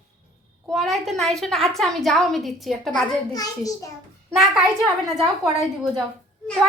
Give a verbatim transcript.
কড়াইতে নাই শোনা। আচ্ছা আমি যাও, আমি দিচ্ছি, একটা বাজার দিচ্ছি। না কাইচে হবে না, যাও কড়াই দিব, যাও।